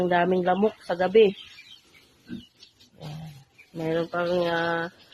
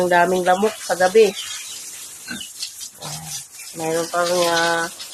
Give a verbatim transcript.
Ang daming lamok sa gabi. Mayroon pang uh,